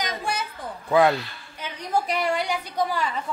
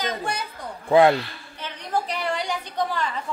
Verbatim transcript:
¿Cuál? El ritmo que baila así como...